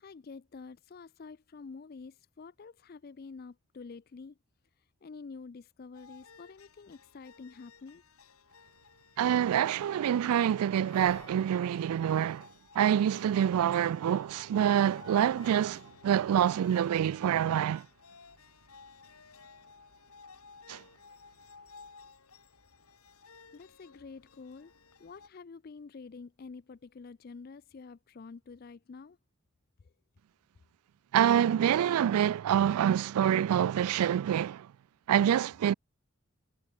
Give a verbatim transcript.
I get that. So, aside from movies, what else have you been up to lately? Any new discoveries or anything exciting happening? I've actually been trying to get back into reading more. I used to devour books, but life just got lost in the way for a while. That's a great goal. What have you been reading? Any particular genres you have drawn to right now? I've been in a bit of a historical fiction kick. I just finished